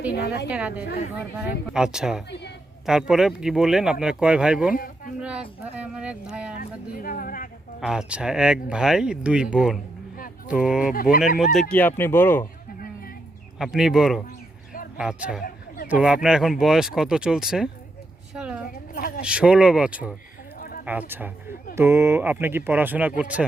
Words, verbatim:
তিন হাজার টাকা দেয় ঘর ভাড়া। আচ্ছা, তারপরে কি বললেন আপনারা কয় ভাই বোন? আমরা এক ভাই, আমার এক ভাই আর আমরা দুই বোন। আচ্ছা, এক ভাই দুই বোন। তো বোনের মধ্যে কি আপনি বড়? আপনি বড়। আচ্ছা, তো আপনার এখন বয়স কত চলছে? ষোলো বছর। আচ্ছা, তো আপনি কি পড়াশোনা করছেন?